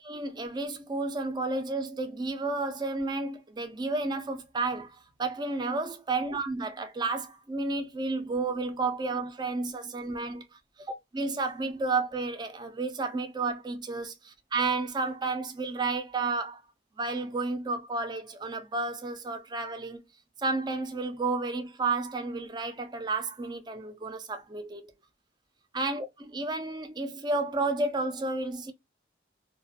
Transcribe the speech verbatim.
in every schools and colleges they give a assignment, they give enough of time, but we'll never spend on that. At last minute we'll go, we'll copy our friends assignment, we'll submit to our par- uh, we'll submit to our teachers, and sometimes we'll write uh, while going to a college on a buses or traveling. Sometimes we'll go very fast and we'll write at a last minute and we're gonna submit it. And even if your project also will see